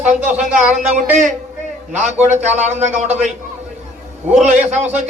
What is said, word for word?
సంతోషంగా ఆనందంగా ఉంటే నాకు కూడా చాలా ఆనందంగా ఉంటది. ఊర్లో ఏ సమస్య